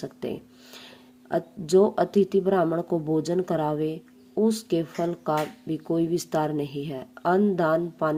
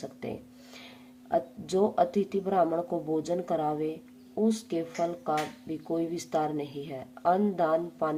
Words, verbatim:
सकते। जो अतिथि ब्राह्मण को भोजन करावे उसके फल का भी कोई विस्तार नहीं है। अन्न दान पानी